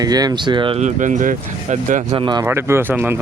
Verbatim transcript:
கேம்ஸுகள் வந்து அதுதான் சொன்ன படிப்பு சம்பந்தம்